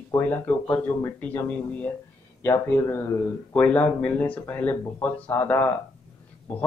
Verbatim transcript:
कोयला के ऊपर जो मिट्टी जमी हुई है या फिर कोयला मिलने से पहले बहुत ज़्यादा